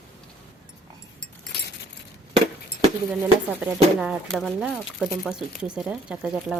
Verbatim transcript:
ఇదిగోండి ఇలా సపరేట్గా నాటడం వల్ల ఒక్కొక్క దుంప చూసారా చక్కగా ఎట్లా